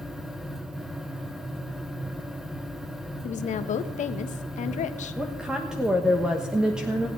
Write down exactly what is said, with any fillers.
He was now both famous and rich. What contour there was in the turn of